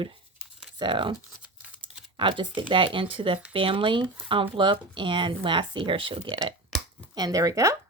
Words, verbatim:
So I'll just stick that into the family envelope, and when I see her, she'll get it. And there we go.